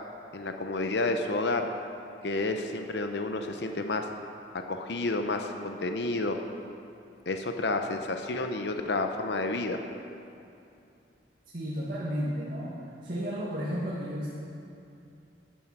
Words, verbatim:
en la comodidad de su hogar, que es siempre donde uno se siente más acogido, más contenido. Es otra sensación y otra forma de vida. Sí, totalmente, ¿no? Si hay algo, por ejemplo, que yo